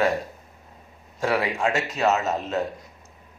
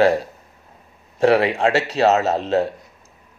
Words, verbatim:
பிறரை அடக்கிய ஆள் அல்ல.